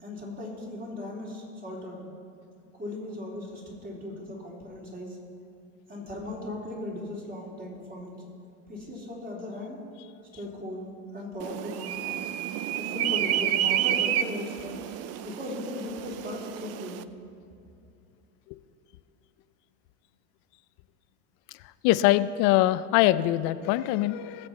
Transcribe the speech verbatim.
and sometimes even RAM is salted. Cooling is always restricted due to the component size, and thermal throttling reduces long time performance. P Cs on the other hand stay cool and powerful components with full potential offer better lifespan because of the different specifications. Yes, I uh, I agree with that point. I mean,